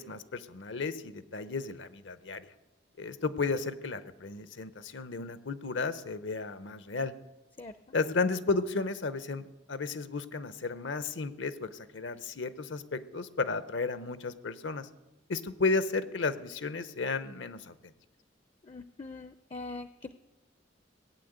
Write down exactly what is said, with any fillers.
más personales y detalles de la vida diaria. Esto puede hacer que la representación de una cultura se vea más real. ¿Cierto? Las grandes producciones a veces, a veces buscan hacer más simples o exagerar ciertos aspectos para atraer a muchas personas. Esto puede hacer que las visiones sean menos auténticas. Ujú, eh, ¿qué